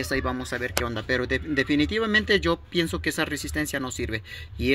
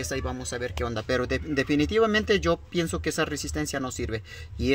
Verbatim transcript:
Ahí vamos a ver qué onda, pero de, definitivamente yo pienso que esa resistencia no sirve. Y